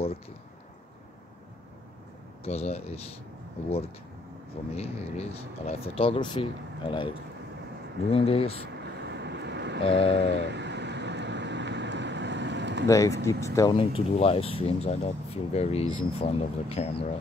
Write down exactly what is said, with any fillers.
working, because it's work for me. It is. I like photography. I like doing this. Uh, Dave keeps telling me to do live streams. I don't feel very easy in front of the camera.